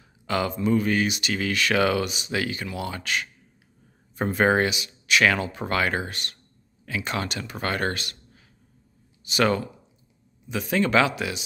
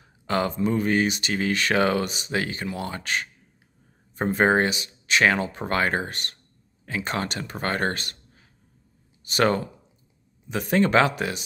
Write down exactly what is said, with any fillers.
of movies, T V shows that you can watch from various channel providers and content providers. So the thing about this